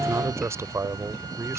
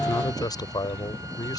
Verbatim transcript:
It's not a justifiable reason.